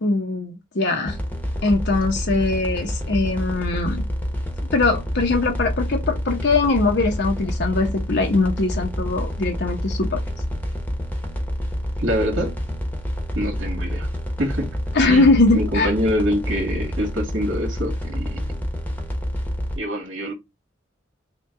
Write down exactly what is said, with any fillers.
Mm, ya. Entonces, em, pero, por ejemplo, ¿para- ¿por qué, por, por qué en el móvil están utilizando este Play y no utilizan todo directamente su Surface? La verdad, no tengo idea. Mi compañero es el que está haciendo eso y, y bueno, yo